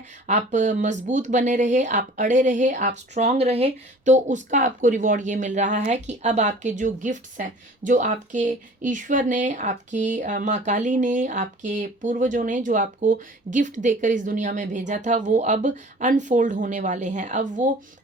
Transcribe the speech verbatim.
आप मजबूत बने रहे, आप अड़े रहे, आप स्ट्रांग रहे, तो उसका आपको रिवॉर्ड ये मिल रहा है कि अब आपके जो गिफ्ट्स हैं, जो आपके ईश्वर ने, आपकी माँ काली ने, आपके पूर्वजों ने जो आपको गिफ्ट देकर इस दुनिया में भेजा था, वो अब अनफोल्ड होने वाले हैं। अब वो